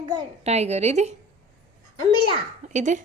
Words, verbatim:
tiger ఇది ఇది